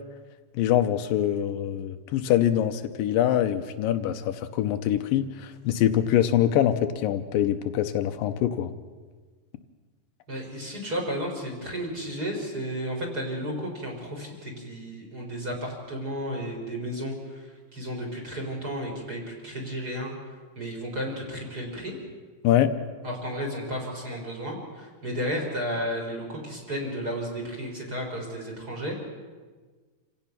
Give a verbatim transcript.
Les gens vont se, euh, tous aller dans ces pays-là et au final, bah, ça va faire qu'augmenter les prix. Mais c'est les populations locales en fait qui en payent les pots cassés à la fin un peu quoi. Ouais, ici, tu vois, par exemple, c'est très mitigé. C'est, en fait, t'as les locaux qui en profitent et qui ont des appartements et des maisons qu'ils ont depuis très longtemps et qui payent plus de crédit, rien, mais ils vont quand même te tripler le prix. Ouais. Alors qu'en vrai, ils n'ont pas forcément besoin. Mais derrière, tu as les locaux qui se plaignent de la hausse des prix, et cetera, à cause des étrangers.